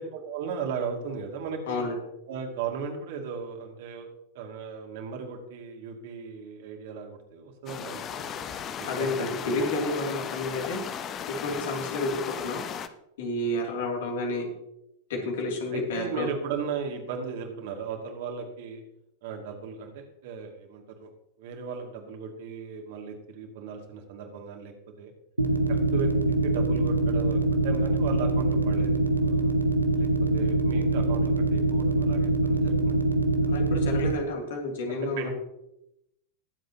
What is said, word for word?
ఇవ్వడం వలన అలాగ అవుతుంది గదా! మనకి అవునండి. ఆహ్, గవర్నమెంట్ కూడా ఏదో అంటే ఆహ్, నంబర్ కొట్టి యూపీఐ ఐడీ అలా కొడితే వస్తదంటారు గదా! అదేనండి. బిల్లింగ్ జరిగిన తర్వాత ఏంటంటే ఇటువంటి సమస్యలు ఎదుర్కొంటున్నాం. ఈ ఎర్రర్ రావడం గాని, టెక్నికల్ ఇష్యూ నుండి అయితే బ్యాక్‌లో మీరెప్పుడన్నా ఈ ఇబ్బంది ఎదుర్కొన్నారా? అవతల వాళ్ళకి ఆహ్, డబ్బులు అంటే ఆహ్, ఏమంటారు? వేరే వాళ్ళకి డబ్బులు కొట్టి మళ్ళీ తిరిగి పొందాల్సిన సందర్భం గాని, లేకపోతే కరెక్ట్ వ్యక్తికి డబ్బులు కొట్టడం కొట్టాం గానీ వాళ్ళ అకౌంట్‌లో పడలేదు. ఆహ్, లేకపోతే మీ అకౌంట్‌లో కట్ అయిపోవడం అలాగే ఎప్పుడన్నా జరిగిందా? అలా ఎప్పుడు జరగలేదండి. అంతా అంటే జెన్యూన్‌గా పె ఉన్న